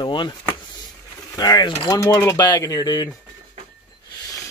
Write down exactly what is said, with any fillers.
One. All right, there's one more little bag in here, dude.